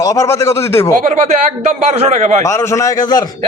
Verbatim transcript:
Offer বাদে কত দিতে হবে? অফার বাদে একদম বারোশো টাকা ভাই। বারোশো না এক হাজার?